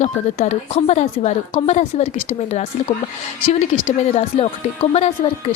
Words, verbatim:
గా పొందుతారు. కుంభరాశి వారు కుంభరాశి వారికి ఇష్టమైన రాశులు కుంభ శివునికి ఇష్టమైన రాశిలో ఒకటి. కుంభరాశి వారికి